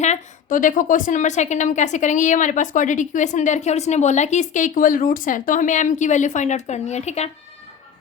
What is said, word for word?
है। तो देखो क्वेश्चन नंबर सेकंड हम कैसे करेंगे, ये हमारे पास क्वाड्रेटिक इक्वेशन दे रखी है और इसने बोला कि इसके इक्वल रूट्स हैं, तो हमें एम की वैल्यू फाइंड आउट करनी है। ठीक है,